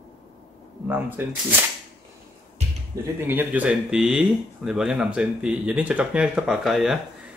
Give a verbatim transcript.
enam sentimeter. Jadi tingginya tujuh sentimeter, lebarnya enam sentimeter. Jadi cocoknya kita pakai ya